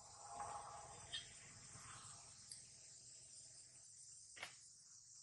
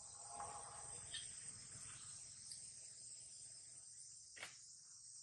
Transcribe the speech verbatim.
(no speech)